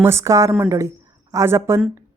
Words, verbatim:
नमस्कार मंडळी, आज आपण